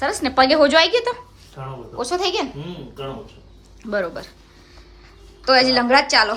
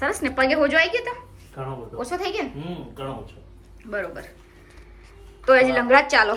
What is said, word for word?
સરસ ને. પગે હોજો આવી ગયો તો ઘણો બધો ઓછો થઈ ગયો ને? હમ ઘણો ઓછો. બરોબર. તો હજી લંગડા ચાલો.